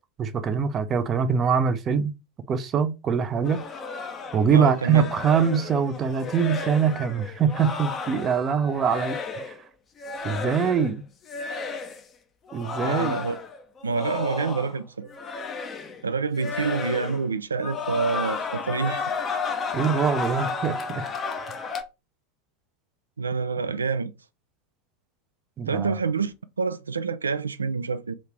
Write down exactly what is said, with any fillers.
مش بكلمك على كده، بكلمك إن هو عمل فيلم وقصة كل حاجة، وجي بعدها بخمسة وتلاتين سنة كمان. يا لهوي على، ازاي ازاي. ما هو لا، هو جامد الراجل بصراحة. الراجل بيطير وبيعمل وبيتشقلب ف- فكويس. ايه الرعب ده؟ لا لا لا لا، جامد. طب انت ما ده بتحبلوش خالص، انت شكلك قافش منه مش عارف ليه.